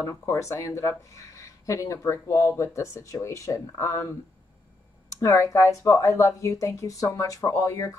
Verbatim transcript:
And of course, I ended up hitting a brick wall with the situation. Um, all right, guys. Well, I love you. Thank you so much for all your